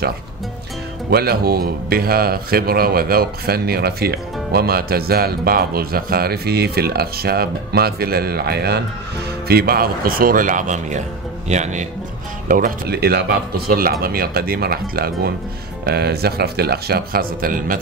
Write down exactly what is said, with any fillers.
وله بها خبرة وذوق فني رفيع، وما تزال بعض زخارفه في الأخشاب ماثلة للعيان في بعض قصور العظمية. يعني لو رحت إلى بعض قصور العظمية القديمة راح تلاقون زخرفة الأخشاب خاصة المدخل